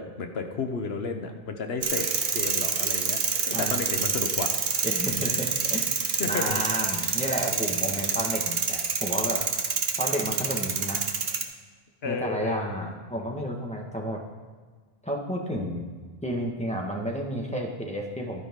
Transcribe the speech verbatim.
เหมือนเปิดคู่มือเราเล่นอ่ะมันจะได้เสพเกมหรออะไรเงี้ยแต่ตอนเด็กๆมันสนุกกว่านี่แหละกลุ่มโมเมนต์ตอนเด็กผมว่าแบบตอนเด็กมันสนุกจริงๆนะแต่หลายอย่างผมก็ไม่รู้ทำไมแต่แบบถ้าพูดถึงเกมจริงๆอ่ะมันไม่ได้มีแค่ เอฟ พี เอส ที่ผม